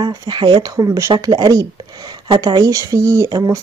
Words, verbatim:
في حياتهم بشكل قريب، هتعيش في